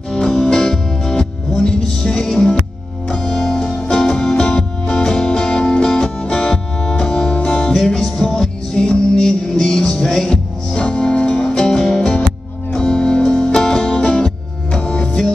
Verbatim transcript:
one in the shame. There is poison in these veins.